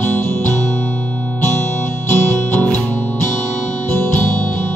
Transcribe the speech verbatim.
(no speech)